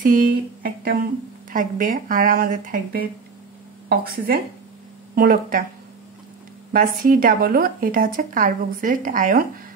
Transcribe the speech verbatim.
C একটা থাকবে আর আমাদের থাকবে অক্সিজেন মূলকটা বা সি ডাবল ও, এটা হচ্ছে কার্বক্সিলেট আয়ন